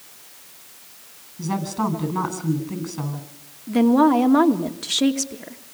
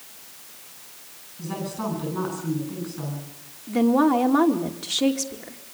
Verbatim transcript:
Zeb Stump did not seem to think so. Then why a monument to Shakespeare?